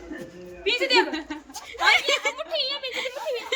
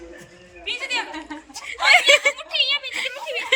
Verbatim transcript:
piece ਦੇ ਮੁੱਠੀ ਆ ਮੇਰੀ ਮੁੱਠੀ